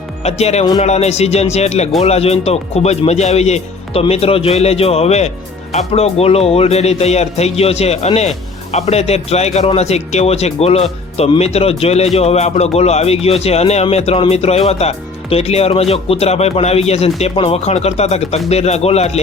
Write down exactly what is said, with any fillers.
અત્યારે ઉનાળાની સિઝન છે એટલે ગોલા જોઈને તો ખૂબ જ મજા આવી જાય। તો મિત્રો જોઈ લેજો, હવે આપણો ગોલો ઓલરેડી તૈયાર થઈ ગયો છે અને આપણે તે ટ્રાય કરવાના છે કેવો છે ગોલો। તો મિત્રો જોઈ લેજો, હવે આપણો ગોલો આવી ગયો છે અને અમે ત્રણ મિત્રો આવ્યા હતા, તો એટલી વારમાં જો કૂતરાભાઈ પણ આવી ગયા છે ને તે પણ વખાણ કરતા હતા કે તકદીરના ગોલા એટલે